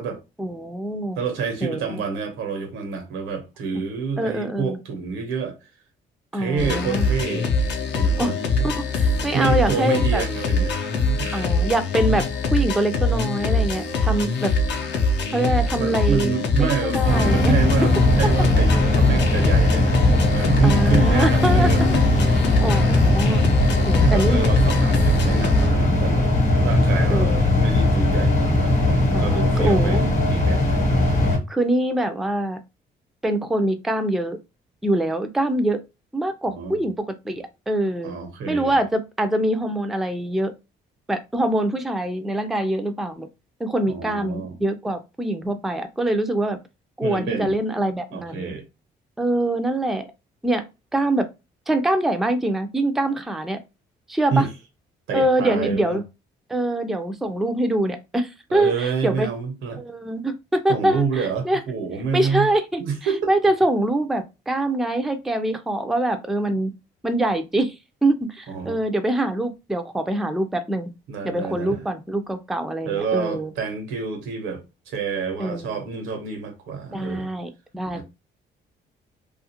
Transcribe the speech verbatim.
แบบโอ้ถ้าเราใช้ชีวิตประจำวันเนี่ยพอเรายกหนักๆแล้วแบบถือเออไอ้พวกถุงเยอะๆอ๋อเท่โคตรเท่โอ้ไม่เอาอยากให้แบบอ๋ออยากเป็นแบบผู้หญิงตัวเล็กตัวน้อยอะไรเงี้ยทำแบบเขาเรียกอะไรทำอะไรไม่ได้อะไรเงี้ยใช่ว่าใช่ว่าเป็นตำแหน่งจะใหญ่เลยอ่าอ๋อแต่นี่ร่างกายเราไม่ได้ตัวใหญ่เราดูเฟี้ยวไปอีกแบบคือนี่แบบว่าเป็นคนมีกล้ามเยอะอยู่แล้วกล้ามเยอะมากกว่าอ๋อผู้หญิงปกติอะเออโอเคไม่รู้ว่าอาจจะอาจจะมีฮอร์โมนอะไรเยอะแบบฮอร์โมนผู้ชายในร่างกายเยอะหรือเปล่าแบบเป็นคนอ๋อมีกล้ามเยอะกว่าผู้หญิงทั่วไปอ่ะก็เลยรู้สึกว่าแบบกลัวที่ไม่ได้เป็นจะเล่นอะไรแบบโอเคนั้นเออนั่นแหละเนี่ยกล้ามแบบฉันกล้ามใหญ่มากจริงๆนะยิ่งกล้ามขาเนี่ยเชื่ออืมปะเออเตะตาเดี๋ยวยเดี๋ยวเออเดี๋ยวส่งรูปให้ดูเนี่ย เอ้ ยเดี๋ยวไปไม่เอาไม่เป็นไรเออ ส่งรูปเลยเหรอ เนี่ยโอ้โหไม่ไม่ใช่ไม่จะส่งรูปแบบกล้ามไงให้แกวิเคราะห์ว่าแบบเออมันมันใหญ่จริง อ๋อ เออเดี๋ยวไปหารูปเดี๋ยวขอไปหารูปแป๊บหนึ่งได้เดี๋ยวไปได้ได้ค้นรูปก่อนรูปเก่าๆอะไรเดี๋ยวก็ เงี้ยเออ thank you ที่แบบแชร์เอว่าชอบอนู่นชอบนี่มากกว่าได้เออได้